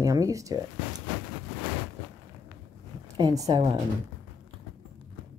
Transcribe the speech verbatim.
I'm used to it. And so, um,